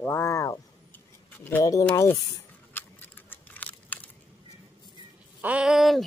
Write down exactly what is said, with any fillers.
Wow, very nice. And